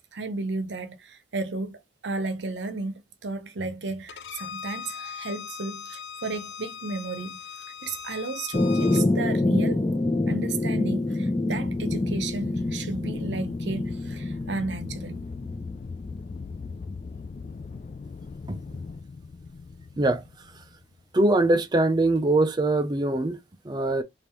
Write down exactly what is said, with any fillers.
I believe that a route uh, like a learning thought like a sometimes helpful for a quick memory. It allows to gives the real understanding that education should be like a, a natural. Yeah, true understanding goes uh, beyond. Uh,